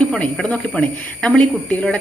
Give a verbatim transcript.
പോണേ ഇവിടെ നോക്കി പോണേ നമ്മൾ ഈ കുട്ടികളോട്